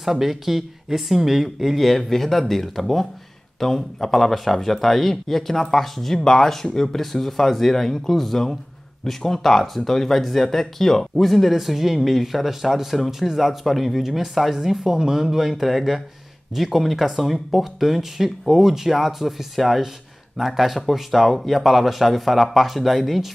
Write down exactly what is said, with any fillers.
saber que esse e-mail ele é verdadeiro, tá bom? Então a palavra-chave já está aí e aqui na parte de baixo eu preciso fazer a inclusão dos contatos. Então ele vai dizer até aqui, ó, os endereços de e-mail cadastrados serão utilizados para o envio de mensagens informando a entrega de comunicação importante ou de atos oficiais na caixa postal e a palavra-chave fará parte da identificação